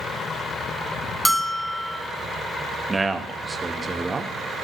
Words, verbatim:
Now, let's go to that.